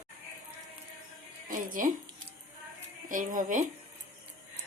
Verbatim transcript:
এই যে এইভাবে